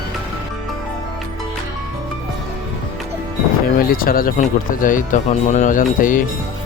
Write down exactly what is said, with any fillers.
family ছাড়া যখন ঘুরতে যাই তখন মনের অজান্তেই